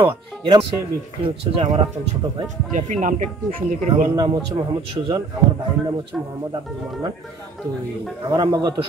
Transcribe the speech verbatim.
এরকম সে ব্যক্তি হচ্ছে যে আমার আপন ছোট ভাই। যে আপনি নামটা একটু সুন্দর করে বলেন। আমার নাম হচ্ছে মোহাম্মদ সুজন, আমার ভাইয়ের নাম হচ্ছে মোহাম্মদ আব্দুল মান্নান। তো আমার আম্মা গত